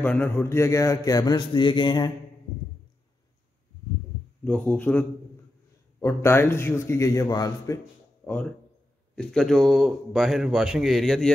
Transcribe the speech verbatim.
burner hood दिया गया है, कैबिनेट्स दिए गए हैं, दो खूबसूरत, और टाइल्स यूज़ की गई है वाल्स पे, और इसका जो बाहर वॉशिंग एरिया दिया